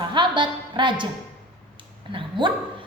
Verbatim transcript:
sahabat raja. Namun